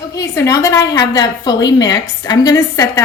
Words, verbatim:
Okay, so now that I have that fully mixed, I'm gonna set that